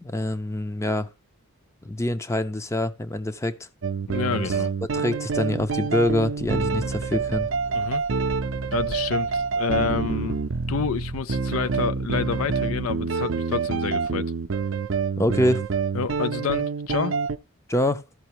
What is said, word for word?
Ähm, ja, die entscheiden das ja im Endeffekt. Ja, Das genau. überträgt sich dann ja auf die Bürger, die eigentlich nichts dafür können. Mhm. Ja, das stimmt. Ähm, du, ich muss jetzt leider, leider weitergehen, aber das hat mich trotzdem sehr gefreut. Okay, Ja, also dann, ciao. ciao.